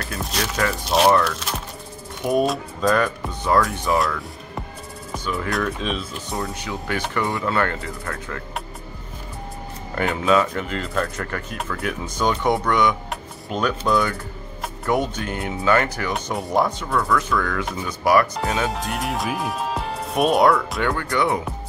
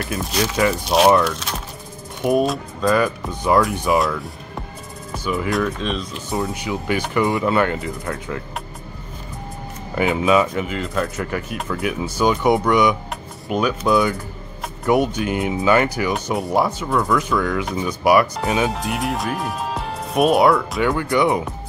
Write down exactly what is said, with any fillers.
Freaking get that Zard. Pull that Zardy Zard. So here is a Sword and Shield base code. I'm not going to do the pack trick. I am not going to do the pack trick. I keep forgetting. Silicobra, Blipbug, Goldeen, Ninetales. So lots of reverse rares in this box and a D D V. Full art. There we go.